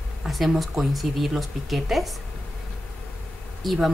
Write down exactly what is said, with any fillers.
hacemos coincidir los piquetes y vamos